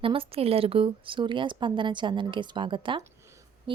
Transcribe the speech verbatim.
ನಮಸ್ತೆ ಎಲ್ಲರಿಗೂ ಸೂರ್ಯ ಸ್ಪಂದನ ಚಾನಲ್ಗೆ ಸ್ವಾಗತ। ಈ